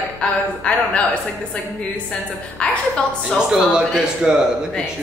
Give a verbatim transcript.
I was, I don't know, it's like this like new sense of, I actually felt so confident. You still look this good, look at you.